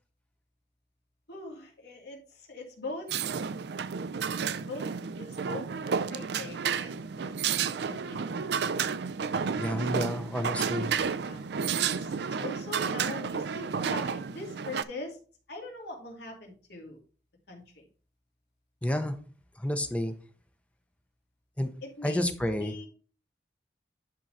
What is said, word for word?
Oh, it's it's both it's both it's both frustrating. Yeah, yeah, honestly. It's also, you know, it's like if this persists, I don't know what will happen to the country. Yeah, honestly. And It I just makes pray. me